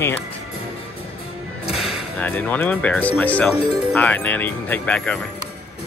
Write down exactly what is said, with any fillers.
Can't. I didn't want to embarrass myself. All right, Nana, you can take back over.